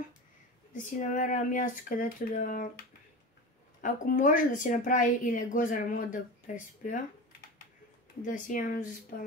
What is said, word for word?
da si namera място където да... Ако може да си направи и легло за ремонт да преспя, да си имам за спане.